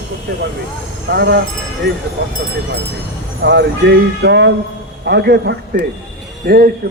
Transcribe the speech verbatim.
করতে পারবে, তারা দেশ বাঁচাতে পারবে। আর যেই দল আগে থাকতে দেশ